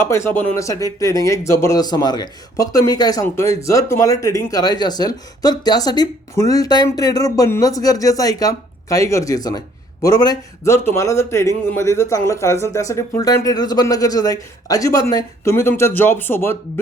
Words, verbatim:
पैसा बनवण्यासाठी एक ट्रेडिंग एक जबरदस्त मार्ग आहे. फक्त मी काय सांगतोय, जर तुम्हाला ट्रेडिंग करायची असेल तर त्यासाठी फुल टाईम ट्रेडर बनणंच गरजेचं आहे का? काही गरजेचं नाही, बरोबर आहे. जर तुम्हाला जर ट्रेडिंगमध्ये जर चांगलं करायचं असेल त्यासाठी फुल टाईम ट्रेडरचं बनणं गरजेचं आहे? अजिबात नाही. तुम्ही तुमच्या जॉबसोबत